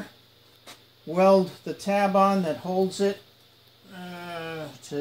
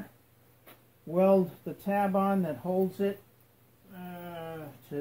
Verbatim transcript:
weld the tab on that holds it uh, to